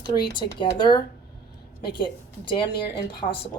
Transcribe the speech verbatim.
three together make it damn near impossible